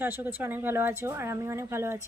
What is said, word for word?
আশা করছি অনেক ভালো আছো আর আমি অনেক ভালো আছি।